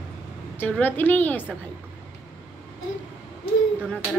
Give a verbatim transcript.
जरूरत ही नहीं है ऐसा भाई को। दोनों तरफ